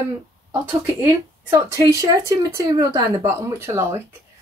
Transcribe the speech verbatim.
Um, I'll tuck it in. It's like t-shirting material down the bottom, which I like.